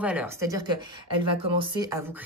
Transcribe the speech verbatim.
valeur. C'est-à-dire qu'elle va commencer à vous créer